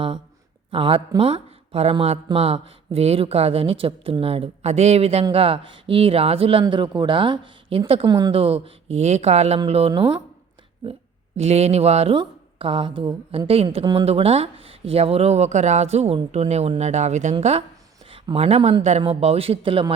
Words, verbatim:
ఆత్మ పరమాత్మ వేరు కాదని చెప్తున్నాడు. అదేవిధంగా ఈ రాజులందరూ కూడా ఇంతకుముందు ఏ కాలంలోనూ లేనివారు కాదు. అంటే ఇంతకుముందు కూడా ఎవరో ఒక రాజు ఉంటూనే ఉన్నాడు. ఆ విధంగా మనమందరము భవిష్యత్తులో